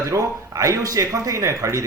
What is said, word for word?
마찬가지로 아이오씨의 컨테이너의 관리들